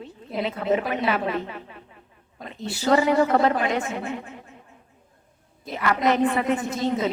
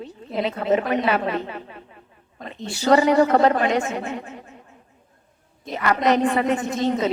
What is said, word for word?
એને ખબર પણ ના પડી, પણ ઈશ્વરને તો ખબર પડે છે ને કે આપણે એની સાથે ચીટિંગ કરી